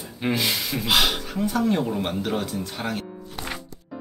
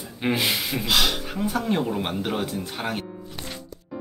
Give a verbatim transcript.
음. 상상력으로 만들어진 사랑이